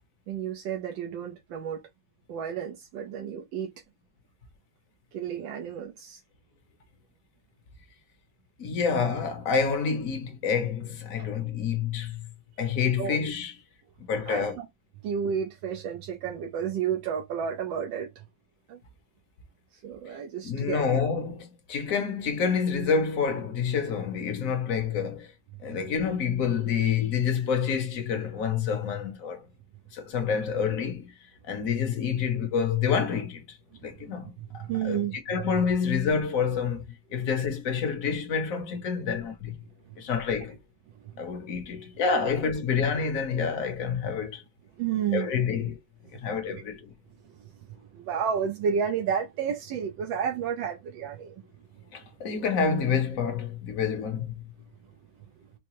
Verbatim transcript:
When you say that you don't promote violence, but then you eat killing animals. Yeah, I only eat eggs. I don't eat. I hate Oh, fish, but I uh, thought you eat fish and chicken because you talk a lot about it. So I just get that. no, chicken. Chicken is reserved for dishes only. It's not like uh, like you know people they they just purchase chicken once a month or so, sometimes early, and they just eat it because they want to eat it. It's like you know, uh, Hmm. chicken for me is reserved for some. If there's a special dish made from chicken, then only. It's not like I would eat it. Yeah, if it's biryani, then yeah, I can have it Hmm. every day. I can have it every day. Wow, is biryani that tasty? Because I have not had biryani. You can have the veg part, the veg one.